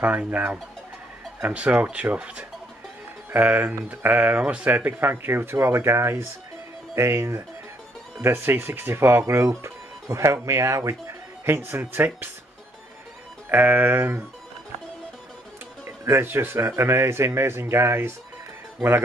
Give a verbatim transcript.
fine now. I'm so chuffed. And uh, I must say a big thank you to all the guys in the C sixty-four group who helped me out with hints and tips. Um, they're just uh, amazing, amazing guys. When I